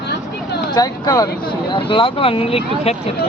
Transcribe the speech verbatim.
চার কালার আর লাল কালার নিলে একটু খেত খেতে